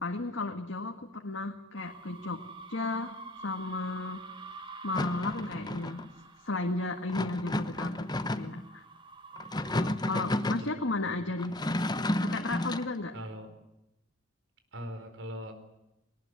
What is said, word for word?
paling kalau di Jawa aku pernah kayak ke Jogja sama Malang kayaknya, selain ja ini ya Jabodetabek gitu ya. Kalau Masnya kemana aja nih? Kayak travel juga nggak? Kalau uh, kalau